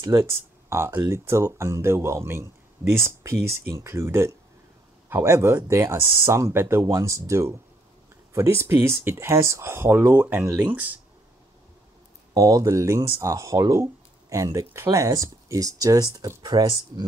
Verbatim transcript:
Alerts are a little underwhelming, this piece included. However, there are some better ones though. For this piece, it has hollow end links. All the links are hollow and the clasp is just a pressed